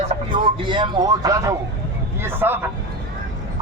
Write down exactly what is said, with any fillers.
S P O, D M O, जज हो, ये सब